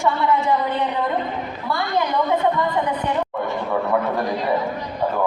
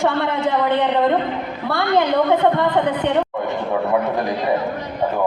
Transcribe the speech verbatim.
ಚಾಮರಾಜ ಒಡೆಯರ್ ಅವರು ಮಾನ್ಯ ಲೋಕಸಭಾ ಸದಸ್ಯರು